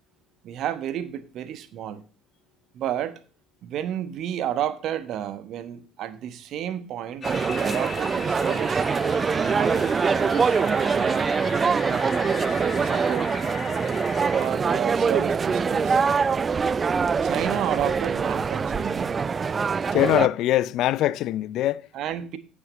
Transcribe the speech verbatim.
We have very bit, very small. But when we adopted, uh, when at the same point when we adopted China adopted, yes, manufacturing. They and